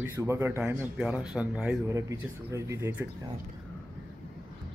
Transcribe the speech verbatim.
अभी सुबह का टाइम है, प्यारा सनराइज़ हो रहा है, पीछे सूरज भी देख सकते हैं आप।